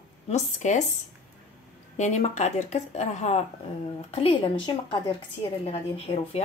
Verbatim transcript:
نص كاس، يعني مقادير كت... راها قليله ماشي مقادير كثيره اللي غادي نحيرو فيها.